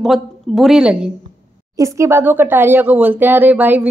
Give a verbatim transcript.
बहुत बुरी लगी। इसके बाद वो कटारिया को बोलते हैं, अरे भाई